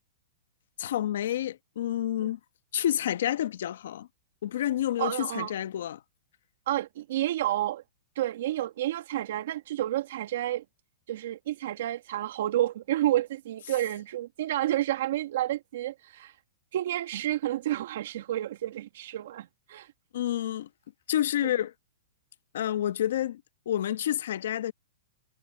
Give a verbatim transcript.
草莓，嗯，去采摘的比较好。我不知道你有没哦有去采哦摘过。哦，呃，也有，对，也有也有采摘，但就有时候采摘就是一采摘采了好多，因为我自己一个人住，经常就是还没来得及天天吃，可能最后还是会有些没吃完。嗯，就是，嗯，我觉得我们去采摘的。